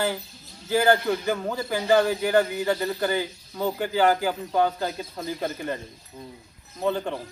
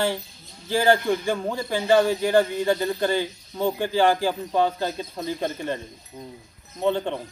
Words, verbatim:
ਜਿਹੜਾ ਝੋਟੀ ਦੇ ਮੂੰਹ ਤੇ ਪੈਂਦਾ ਹੋਵੇ, ਜਿਹੜਾ ਵੀਰ ਦਾ ਦਿਲ ਕਰੇ ਮੌਕੇ ਤੇ ਆ ਕੇ ਆਪਣੀ ਪਾਸ ਕਰਕੇ ਤਸੱਲੀ ਕਰਕੇ ਲੈ ਜਾਵੇ, ਮੁੱਲ ਕਰਾਉਂ।